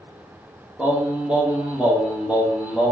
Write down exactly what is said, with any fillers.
Bom bom bom bom bom.